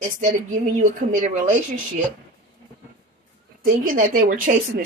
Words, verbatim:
instead of giving you a committed relationship, thinking that they were chasing the